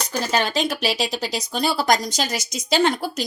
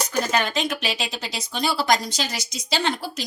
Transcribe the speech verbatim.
చేసుకున్న తర్వాత ఇంకా ప్లేట్ అయితే పెట్టేసుకొని ఒక పది నిమిషాలు రెస్ట్ ఇస్తే మనకు